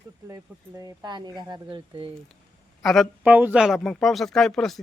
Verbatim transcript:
तुटलंय फुटलंय, पाणी घरात गळतंय. आता पाऊस झाला, मग पावसात काय परिस्थिती